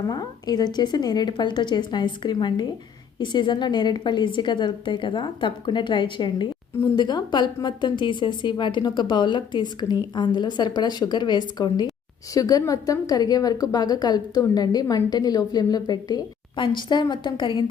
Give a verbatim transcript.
ఇది వచ్చేసి నేరేడుపళ్ళతో చేసిన ఐస్ క్రీమ్ అండి. ఈ సీజన్లో నేరేడుపళ్ళు ఈజీగా దొరుకుతాయి కదా, తప్పకుండా ట్రై చేయండి. ముందుగా పల్ప్ మొత్తం తీసేసి వాటిని ఒక బౌల్లోకి తీసుకుని అందులో సరిపడా షుగర్ వేసుకోండి. షుగర్ మొత్తం కరిగే వరకు బాగా కలుపుతూ ఉండండి, మంటని లో ఫ్లేమ్లో పెట్టి. పంచదార మొత్తం కరిగిన